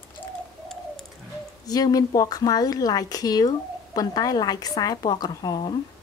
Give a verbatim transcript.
dương miên bọc khmau lái khiếu bần tay lái sai bọc hòm